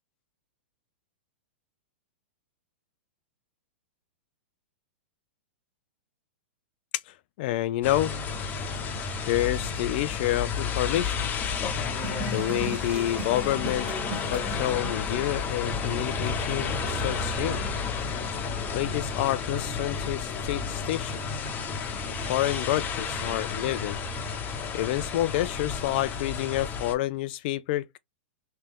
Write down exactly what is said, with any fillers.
And you know, there's the issue of information. The way the government control media and communication starts here. Wages are transferred to state stations. Foreign broadcasts are illegal. Even small gestures like reading a foreign newspaper